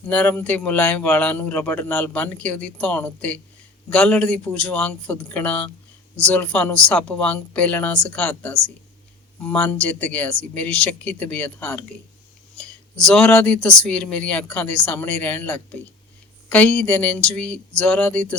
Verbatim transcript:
ਨਰਮ ਤੇ ਮੁਲਾਇਮ ਵਾਲਾਂ ਨੂੰ ਰਬੜ ਨਾਲ ਬੰਨ੍ਹ ਕੇ ਉਹਦੀ ਧੌਣ ਉੱਤੇ ਗਾਲੜ ਦੀ ਪੂਛ ਵਾਂਗ ਫੁਦਕਣਾ, ਜ਼ੁਲਫਾਂ ਨੂੰ ਸੱਪ ਵਾਂਗ ਪੇਲਣਾ ਸਿਖਾਤਾ ਸੀ। ਮਨ ਜਿੱਤ ਗਿਆ ਸੀ। ਮੇਰੀ ਸ਼ੱਕੀ ਤਬੀਅਤ ਹਾਰ ਗਈ। ਜ਼ੋਹਰਾ ਦੀ ਤਸਵੀਰ ਮੇਰੀਆਂ ਅੱਖਾਂ ਦੇ ਸਾਹਮਣੇ ਰਹਿਣ ਲੱਗ ਪਈ। ਕਈ ਦਿਨ ਇੰਝ ਵੀ ਜ਼ੋਹਰਾ ਦੀ